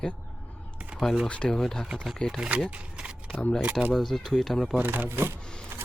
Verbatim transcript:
থাকে, ফয়েল বক্সটা এভাবে ঢাকা থাকে এটা দিয়ে। তো আমরা এটা আপাতত থুই, এটা আমরা পরে ঢাকবো।